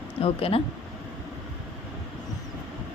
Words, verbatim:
ఓకేనా.